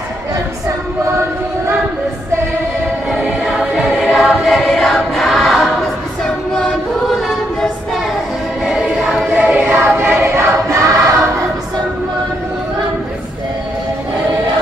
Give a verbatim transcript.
Let someone who'll understand. Let it out, let it out, let it out now. Must be someone who'll understand. Let it out, let it out, let it out now.